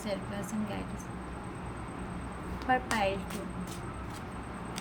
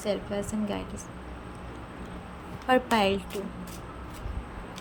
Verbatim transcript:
surprise and guidance for pile two.